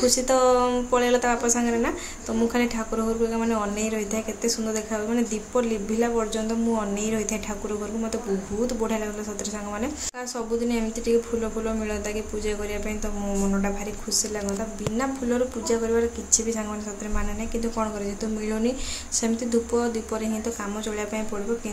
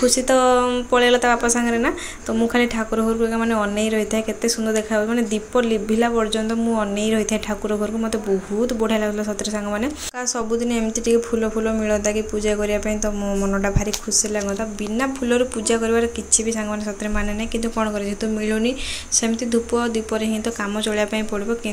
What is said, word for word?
खुशी तो पलैला ता बापा सांगे ना तो मु खाली ठाकुर घर को मैंने अनै रही था केते सुंदर देखा मैंने दीप लिभिला पर्यंत मु अनै रही था ठाकुर घर को मत बहुत बढ़िया लगला सतरे सांग मैंने का सबुदिन एमती टिके फूल फूल मिलता कि पूजा करिया पई तो मो मनटा भारी खुशी लगता बिना फूलर पूजा करिवार किछि भी सांग मैंने सतरे माने नै किंतु कोन करे तो मिलुनी सेमती धूप दीप रे ही तो काम चलिया पई पड़बो।